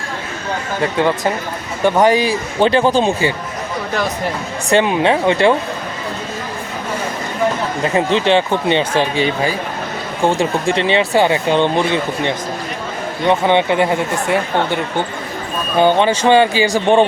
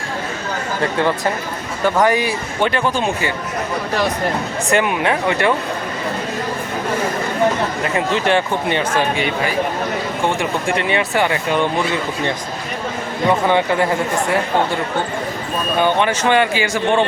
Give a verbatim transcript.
দেখতে পাচ্ছেন। তা ভাই ওইটা কত মুখের? ওইটাও সেম সেম না? ওইটাও দেখেন দুইটা খুব নিয়ে আসছে আর কি এই ভাই, কবুতর খুব দুইটা নিয়ে আসছে আর একটা হলো মুরগির খুব নিয়ে আসছে। ওখানেও একটা দেখা যাচ্ছে কবুতরের খুব, অনেক সময় আর কি এসে বড়